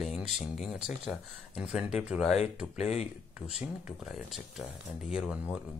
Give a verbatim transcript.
playing, singing, et cetera. Infinitive to write, to play, to sing, to cry, et cetera. And here one more